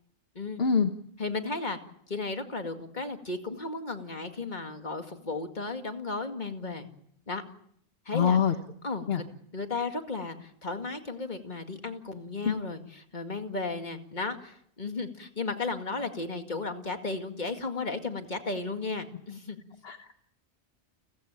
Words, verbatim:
Ừm, Ừm. thì mình thấy là chị này rất là được một cái là chị cũng hông có ngần ngại khi mà gọi phục vụ tới đóng gói mang về. Đó, thấy là, Ồ, thích ờ, nhỉ? người người ta rất là thoải mái trong cái việc mà đi ăn cùng nhau rồi rồi mang về nè, đó. Ừm, nhưng mà cái lần đó là chị này chủ động trả tiền luôn, chị ấy không có để cho mình trả tiền luôn nha.